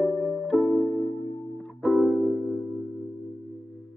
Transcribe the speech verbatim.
(no speech)